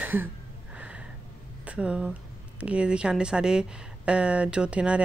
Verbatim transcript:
तो ये देखिए सारे जो थे ना